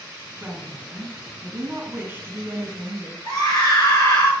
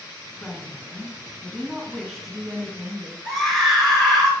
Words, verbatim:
Grandmother, I do not wish to do anything that